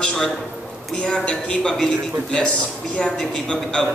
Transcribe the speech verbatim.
short, we have the capability to bless. We have the capability. Uh,